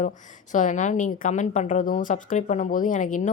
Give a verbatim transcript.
so அதனால் நீங்கள் comment பண்ணுறதும் சப்ஸ்கிரைப் பண்ணும்போது எனக்கு இன்னும்